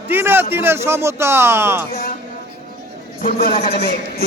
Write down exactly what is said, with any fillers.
তিনে তিনে সমতা।